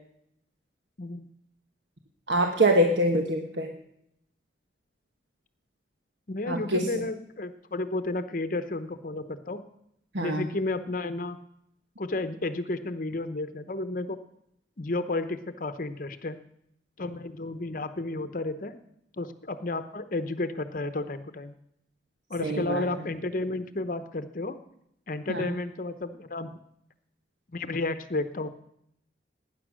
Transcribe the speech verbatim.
आप क्या देखते हैं यूट्यूब पे? मैं आप यूट्यूब किस पे ना अ, थोड़े बहुत है ना क्रिएटर्स है उनको फॉलो करता हूँ। जैसे कि हाँ मैं अपना है ना कुछ एजुकेशनल वीडियोस देख लेता हूँ क्योंकि मेरे को जियो पॉलिटिक्स में काफ़ी इंटरेस्ट है। तो मैं जो भी यहाँ पे भी होता रहता है तो उस अपने आप को एजुकेट करता रहता हूँ टाइम टू टाइम। और उसके सही अलावा अगर बात आप है। एंटरटेनमेंट पे बात करते हो, हाँ एंटरटेनमेंट तो मतलब है ना मीम रिएक्ट्स देखता हूँ।